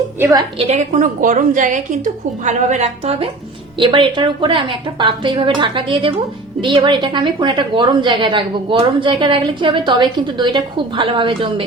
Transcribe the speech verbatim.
এবার এটাকে কোনো গরম জায়গায় কিন্তু খুব ভালোভাবে রাখতে হবে। এবার এটার উপরে আমি একটা পাত্র এইভাবে ঢাকা দিয়ে দেবো, দিয়ে এবার এটাকে আমি কোনো একটা গরম জায়গায় রাখবো। গরম জায়গায় রাখলে কি হবে, তবে কিন্তু দইটা খুব ভালোভাবে জমবে।